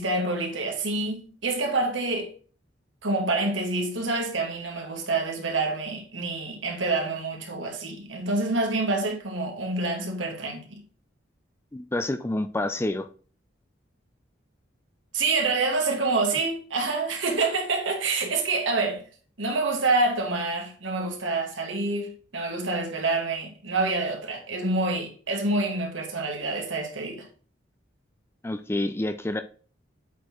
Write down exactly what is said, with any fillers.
del pueblito y así. Y es que aparte, como paréntesis, tú sabes que a mí no me gusta desvelarme ni empedarme mucho o así. Entonces más bien va a ser como un plan súper tranqui. Va a ser como un paseo. Sí, en realidad va a ser como, sí, ajá. Es que, a ver, no me gusta tomar, no me gusta salir, no me gusta desvelarme, no había de otra. Es muy, es muy mi personalidad esta despedida. Ok, ¿y a qué hora?